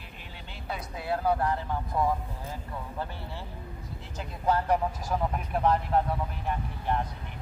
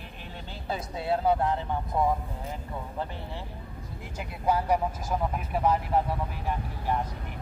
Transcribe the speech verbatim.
L'elemento esterno dare manforte, ecco, va bene? Si dice che quando non ci sono più i cavalli vadano bene anche gli asini.